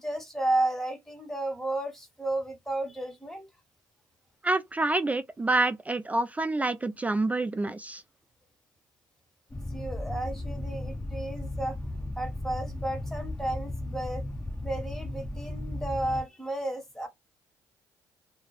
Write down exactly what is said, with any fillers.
just uh, writing the words flow without judgment? I've tried it, but it often like a jumbled mess. It's you. Actually, it is uh, at first, but sometimes bu- buried within the mess